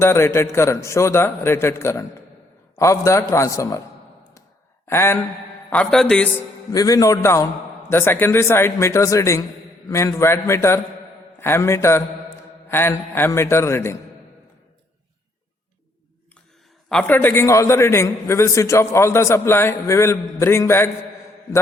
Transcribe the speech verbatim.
the rated current. Show the rated current of the transformer. And after this, we will note down the secondary side meters reading, means wattmeter, ammeter and ammeter reading. After taking all the reading, we will switch off all the supply. We will bring back